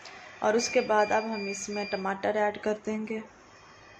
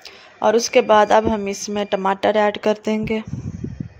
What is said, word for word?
और उसके बाद अब हम इसमें टमाटर ऐड कर देंगे।